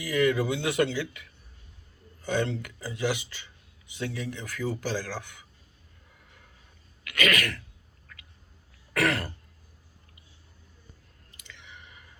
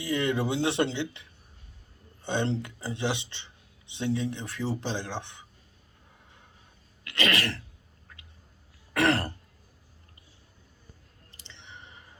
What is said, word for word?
Rabindra Sangeet. I am just singing a few paragraphs.